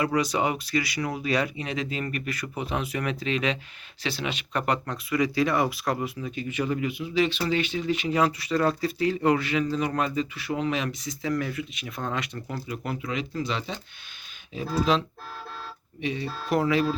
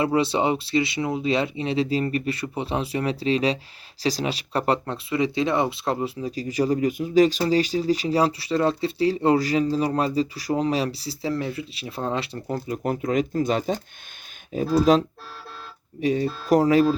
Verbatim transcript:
Burası aux girişinin olduğu yer. Yine dediğim gibi şu potansiyometre ile sesini açıp kapatmak suretiyle aux kablosundaki gücü alabiliyorsunuz. Direksiyon değiştirildiği için yan tuşları aktif değil. Orijinalinde normalde tuşu olmayan bir sistem mevcut. İçini falan açtım. Komple kontrol ettim zaten. E, buradan e, kornayı burada